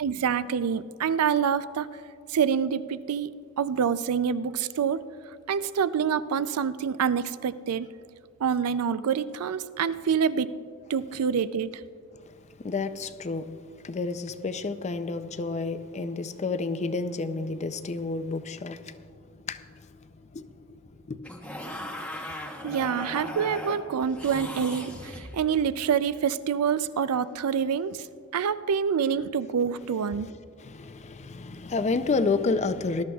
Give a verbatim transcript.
Exactly, and I love the serendipity of browsing a bookstore and stumbling upon something unexpected. Online algorithms and feel a bit too curated. That's true. There is a special kind of joy in discovering hidden gem in the dusty old bookshop. Yeah, have you ever gone to an any, any literary festivals or author events? I have been meaning to go to one. I went to a local author